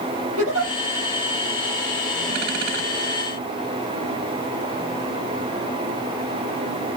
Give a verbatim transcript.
(no speech)